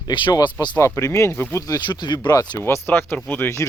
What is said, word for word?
Якщо у вас послаб ремінь, ви будете чути вібрацію, у вас трактор буде гірше